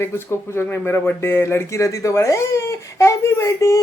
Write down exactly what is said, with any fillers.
कुछ को पूछो मेरा बर्थडे है, लड़की रहती तो बोले हैप्पी बर्थडे।